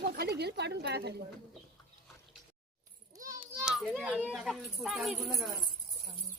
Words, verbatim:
खाली घेईल पाडून पायाखाली